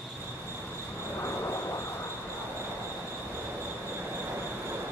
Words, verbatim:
(no speech)